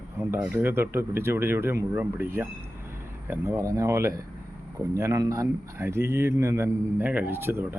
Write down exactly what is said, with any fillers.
അതുകൊണ്ട് അടുക തൊട്ട് പിടിച്ച് പിടിച്ച് പിടിച്ച് മുഴുവൻ പിടിക്കാം എന്ന് പറഞ്ഞ പോലെ കുഞ്ഞനണ്ണാൻ അരിയിൽ നിന്ന് തന്നെ കഴിച്ചു തുടങ്ങി.